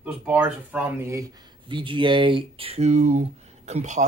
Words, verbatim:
Those bars are from the V G A two composite